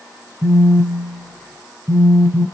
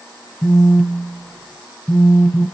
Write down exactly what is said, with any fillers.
(no speech)